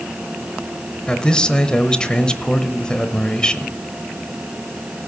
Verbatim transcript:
At this sight I was transported with admiration.